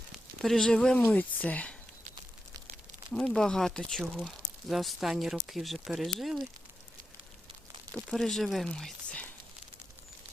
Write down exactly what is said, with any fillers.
переживемо і це. Ми багато чого за останні роки вже пережили, то переживемо і це.